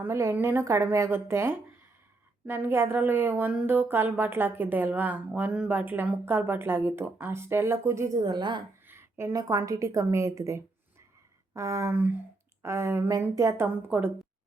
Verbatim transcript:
ಆಮೇಲೆ ಎಣ್ಣೆನೂ ಕಡಿಮೆ ಆಗುತ್ತೆ. ನನಗೆ ಅದರಲ್ಲಿ ಒಂದು ಕಾಲು ಬಾಟ್ಲು ಹಾಕಿದ್ದೆ ಅಲ್ವಾ, ಒಂದು ಬಾಟ್ಲೆ ಮುಕ್ಕಾಲು ಬಾಟ್ಲಾಗಿತ್ತು. ಅಷ್ಟೆಲ್ಲ ಕುದೀತದಲ್ಲ, ಎಣ್ಣೆ ಕ್ವಾಂಟಿಟಿ ಕಮ್ಮಿ ಆಯ್ತದೆ. ಮೆಂತ್ಯ ತಂಪು ಕೊಡುತ್ತೆ.